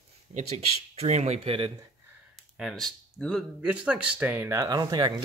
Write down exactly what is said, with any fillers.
It's extremely pitted, and it's it's like stained. I, I don't think I can